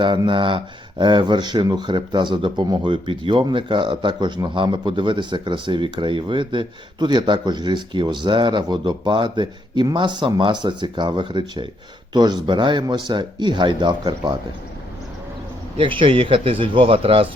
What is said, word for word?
на вершину хребта за допомогою підйомника, а також ногами подивитися красиві краєвиди. Тут є також гірські озера, водопади і маса-маса цікавих речей. Тож збираємося і гайда в Карпати. Якщо їхати зі Львова трасою